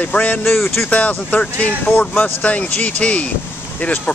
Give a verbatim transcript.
A brand new two thousand thirteen Ford Mustang G T. It is